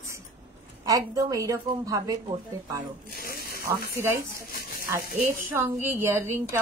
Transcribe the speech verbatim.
একদম এইরকম ভাবে পরতে পারো, অক্সিডাইজ। আর এর সঙ্গে ইয়াররিংটা